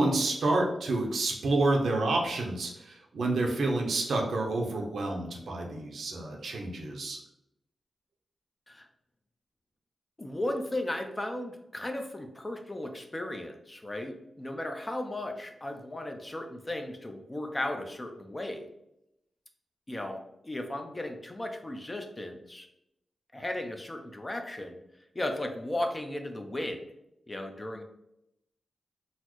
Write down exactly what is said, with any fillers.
And start to explore their options when they're feeling stuck or overwhelmed by these uh, changes? One thing I found kind of from personal experience, right? No matter how much I've wanted certain things to work out a certain way, you know, if I'm getting too much resistance heading a certain direction, you know, it's like walking into the wind, you know, during